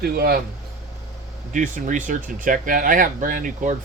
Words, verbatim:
to um, do some research and check that. I have brand new cord